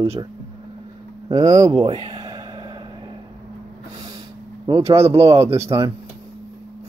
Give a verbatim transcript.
loser. Oh boy. We'll try the blowout this time.